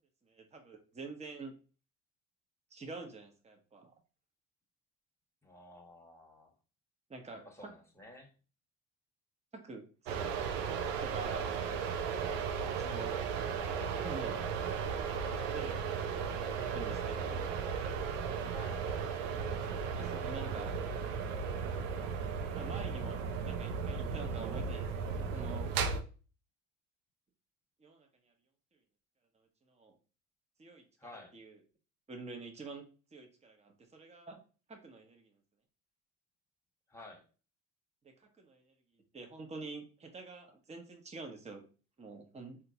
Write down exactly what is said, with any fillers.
ですね。多分、全然違うんじゃないですか、やっぱ。あなんあ、やっぱか、かそうなんですね。各スポーツとか、その、多分、で、あるんですけど、はい。あそこなんか、まあ、前にもなんか一回言ったのか覚えてないですけど、この世の中にあるよん種類の力のうちの強い力っはい。ていう分類の一番強い力があって、それが核のエネルギーなんですよね。はい。で、核のエネルギーって本当に桁が全然違うんですよ。もう、ほん